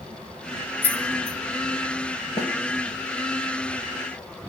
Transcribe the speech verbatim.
(no speech)